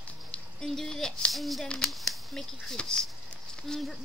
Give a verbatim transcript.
and do that, and then make it freeze.